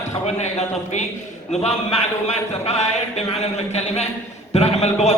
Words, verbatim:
تحولنا الى تطبيق نظام معلومات الرائع بمعنى الكلمه برقم البوابه